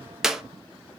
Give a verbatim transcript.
(no speech)